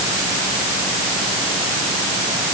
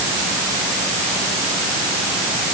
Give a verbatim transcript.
(no speech)